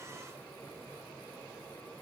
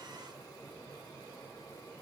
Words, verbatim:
(no speech)